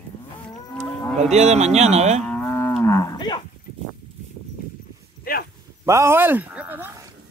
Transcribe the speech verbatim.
Para el día de mañana, ¿ves? ¡Va, Joel!